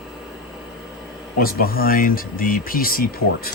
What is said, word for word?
was behind the P C port.